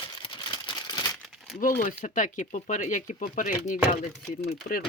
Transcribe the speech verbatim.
волосся, так і попер... як і попередній лялиці, ми